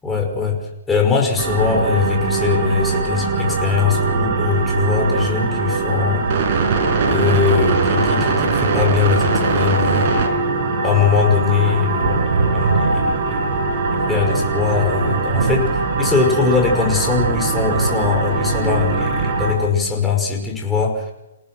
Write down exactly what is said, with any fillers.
Ouais, ouais. Euh, moi, j'ai souvent euh, vécu ces- euh, cette ex- expérience où euh, tu vois des jeunes qui font, euh, qui, qui, qui, qui préparent bien les examens, mais à un moment donné, ils, ils, ils- ils perdent espoir. Euh, En fait, ils se retrouvent dans des conditions où ils sont, ils sont, en- ils sont dans, dans des conditions d'anxiété, tu vois.